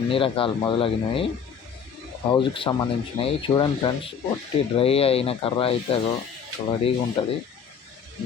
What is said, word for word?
అన్ని రకాలు మొదలగినవి హౌస్కి సంబంధించినవి చూడండి ఫ్రెండ్స్. ఒట్టి డ్రై అయిన కర్ర అయితే రెడీగా ఉంటుంది.